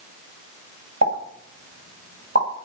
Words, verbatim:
(no speech)